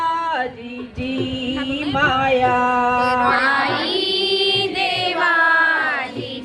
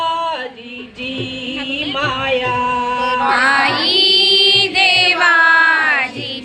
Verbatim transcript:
देवाजीची माया, आई देवाजीची